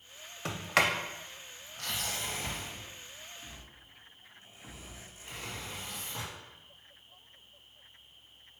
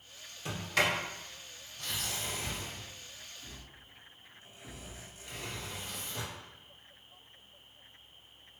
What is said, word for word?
(no speech)